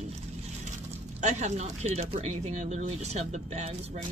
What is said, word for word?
I have not kitted up or anything. I literally just have the bags right